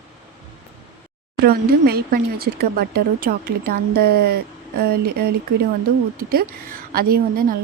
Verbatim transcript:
அப்புறம் வந்து மெல்ட் பண்ணி வச்சுருக்க பட்டரும் சாக்லேட் அந்த லிக்விடும் வந்து ஊற்றிட்டு அதையும் வந்து நல்லா